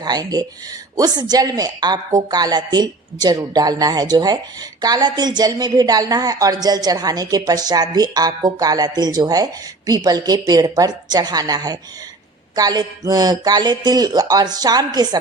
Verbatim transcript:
खाएंगे। उस जल में आपको काला तिल जरूर डालना है, जो है काला तिल जल में भी डालना है और जल चढ़ाने के पश्चात भी आपको काला तिल जो है पीपल के पेड़ पर चढ़ाना है। काले काले तिल और शाम के समय